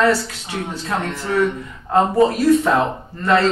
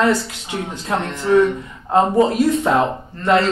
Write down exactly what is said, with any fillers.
as students coming yeah. through, um, what you felt mm. they